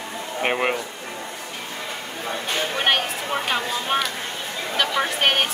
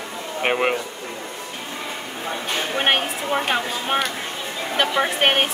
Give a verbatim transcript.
I will. When I used to work at Walmart, the first day they